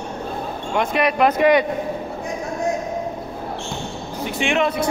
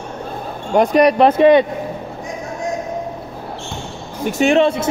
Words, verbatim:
Basket, basket. six zero, six